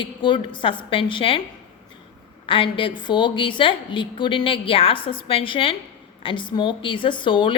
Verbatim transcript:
liquid suspension, and fog is a liquid in a gas suspension, and smoke is a solid